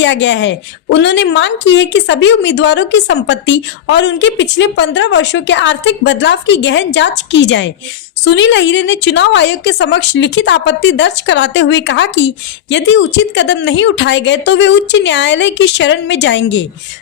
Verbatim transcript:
किया गया है। उन्होंने मांग की है कि सभी उम्मीदवारों की संपत्ति और उनके पिछले पंद्रह वर्षों के आर्थिक बदलाव की गहन जांच की जाए। सुनील अहिरे ने चुनाव आयोग के समक्ष लिखित आपत्ति दर्ज कराते हुए कहा कि यदि उचित कदम नहीं उठाए गए तो वे उच्च न्यायालय की शरण में जाएंगे।